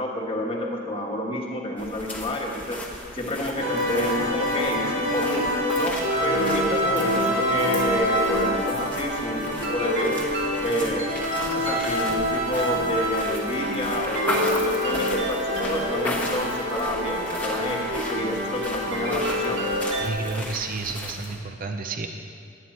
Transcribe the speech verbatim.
porque obviamente pues no hago lo mismo, tenemos la misma área, entonces siempre como que tenemos como que es un poco, no, pero siempre como que podemos compartir sin ningún tipo de, eh, o sea, sin ningún tipo de envidia, Sí, claro que sí, eso es bastante importante, sí.